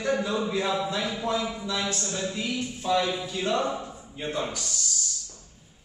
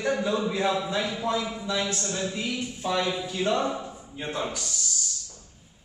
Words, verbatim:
load, we have nine point nine seven five kilonewtons.